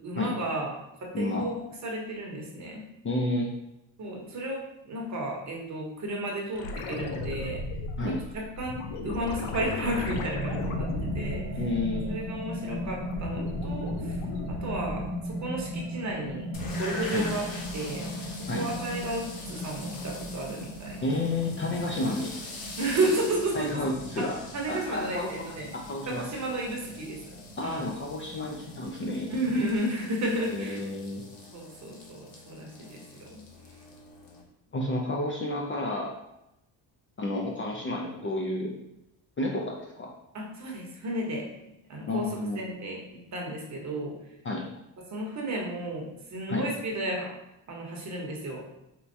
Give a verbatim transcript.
はい。馬が勝手に放馬。牧されてるんですね。えー、そう、それをなんか、えっと、車で通っていけるので、ちょっはい。と若干馬のサファリパークみたいな感じになってて、えー、それが面白かったのと、あとはそこの敷地内にゴルフ場があって、そはい。こはタイガー・ウッズさんも来たことあるみたいな。えー、種子島にタイガー・ウッズあ、が、あ、種子島じゃないです。えっとね、あ、鹿児島。鹿児島の指宿です。あー、でも鹿児島に来たんですね。そうえー、そうそう、そうらしいですよ。もうその鹿児島から、あの、他の島にはどういう、船とかですか？あ、そうです。船で、あのあ高速船あで行ったんですけど、ー、はい。その船もすんはい。ごいスピードであの走るんですよ。